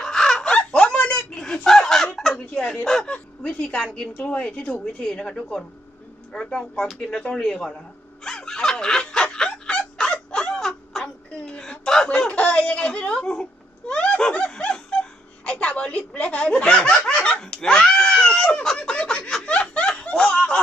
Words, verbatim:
โอ้มื่อนี้กินชี้อาริสเลยชี้อาริสวิธีการกินกล้วยที่ถูกวิธีนะคะทุกคนเราต้องก่อนกินเราต้องเลียก่อนนะคะอร่อยทำคือเหมือนเคยยังไงไม่รู้ไอ้ตาบอลิฟเลยเฮ้ย